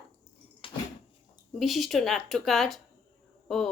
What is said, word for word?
বিশিষ্ট নাট্যকার ও